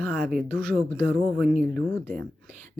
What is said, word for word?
цікаві, дуже обдаровані люди.